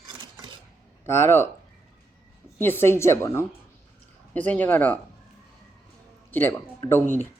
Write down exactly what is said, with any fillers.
ဒါကတော့ညှစ်စိမ့်ချက်ပေါ့နော်ညှစ်စိမ့်ချက်ကတော့ကြည့်လိုက်ပါအတုံးကြီးလေး